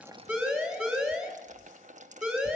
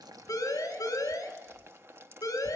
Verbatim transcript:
(no speech)